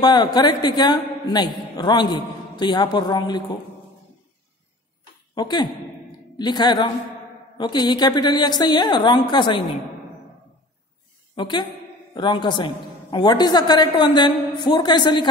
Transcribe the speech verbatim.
Correct है क्या? नहीं, रॉन्ग है, तो यहां पर रॉन्ग लिखो। ओके, लिखा है रॉन्ग। ओके, ये कैपिटल एक्स नहीं है, रॉन्ग का साइन है। ओके, रॉन्ग का sign. What is the correct one then? Four कैसे लिखा?